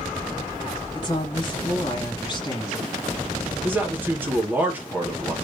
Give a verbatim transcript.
It's on this floor, I understand. This aptitude to a large part of life